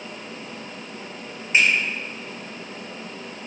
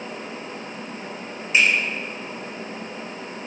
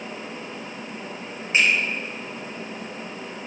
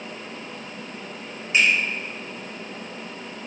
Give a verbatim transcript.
(no speech)